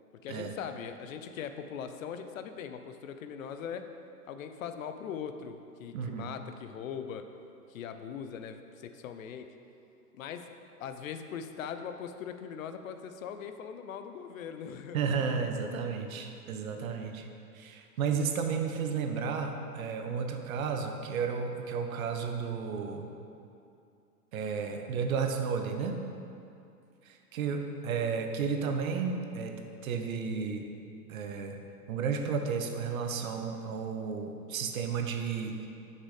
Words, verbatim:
Porque a é. gente sabe, a gente que é população, a gente sabe bem, uma postura criminosa é alguém que faz mal pro outro, que, uhum. que mata, que rouba, que abusa, né, sexualmente. Mas, às vezes, por Estado, uma postura criminosa pode ser só alguém falando mal do governo. Exatamente, exatamente. Mas isso também me fez lembrar é, um outro caso, que, era o, que é o caso do, é, do Edward Snowden, né? Que, é, que ele também é, teve é, um grande protesto com relação ao sistema de